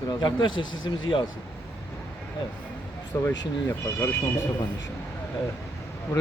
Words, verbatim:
Birazdan yaklaş da sesimizi iyi alsın. Evet. Mustafa işini iyi yapar. Karışma Mustafa'nın işini. Evet.